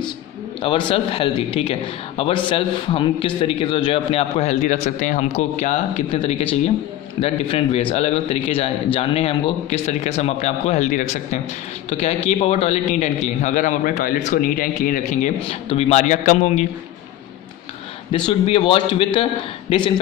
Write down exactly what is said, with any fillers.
Our self healthy, ठीक है। Our self हम किस तरीके से जो है अपने आप को हेल्दी रख सकते हैं, हमको क्या कितने तरीके चाहिए, दैट डिफरेंट वेज, अलग अलग तरीके जानने हैं हमको किस तरीके से हम अपने आप को हेल्दी रख सकते हैं। तो क्या है, keep our toilet neat and clean, अगर हम अपने टॉयलेट्स को नीट एंड क्लीन रखेंगे तो बीमारियाँ कम होंगी। This should be washed with disinfectant